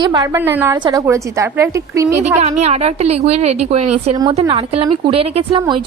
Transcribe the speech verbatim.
বারবার নাড়াচাড়া করেছি। তারপরে একটা ক্রিমি, এদিকে আমি আরো একটা লিকুইড রেডি করে নিয়েছি। এর মধ্যে নারকেল আমি কুড়ে রেখেছিলাম, ওই